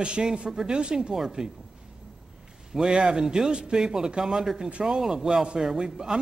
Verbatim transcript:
machine for producing poor people. We have induced people to come under control of welfare. We've, I'm